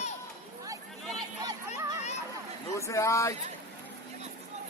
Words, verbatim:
Lose it,